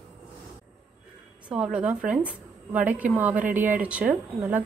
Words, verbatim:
So அவ்வளோதான் friends, வடைக்கு மாவு ரெடி ஆகிடுச்சு. நல்லா